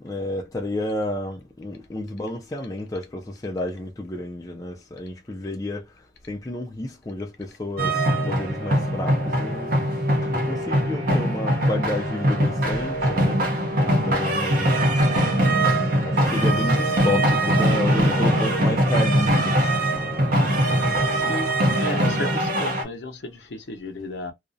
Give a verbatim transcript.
é, traria um, um desbalanceamento, acho, para a sociedade muito grande, né? A gente viveria sempre num risco onde as pessoas com poderes mais fracos não conseguiriam ter uma qualidade de vida decente, né? Então, seria bem distópico, né? Eu um pouco mais realista. Sim, certas situações iam ser difíceis de lidar.